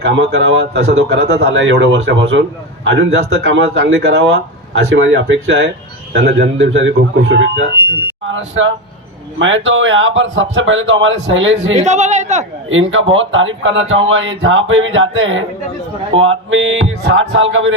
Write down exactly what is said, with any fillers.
कामं करावा, तसं तो करतच आलाय एवढ्या वर्षापासून. अजून जास्त कामं चांगली करावा अशी माझी अपेक्षा है. त्यांना जन्मदिवसाची खूप खूप शुभेच्छा. महाराष्ट्र, मैं तो यहाँ पर सबसे पहले तो हमारे शैलेश जी, इनका बहुत तारीफ करना चाहूँगा. ये जहाँ पे भी जाते हैं वो आदमी साठ साल का भी